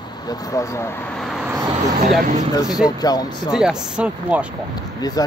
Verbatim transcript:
Il y a trois ans. C'était en mille neuf cent quarante-cinq. C'était il y a cinq mois, je crois. Les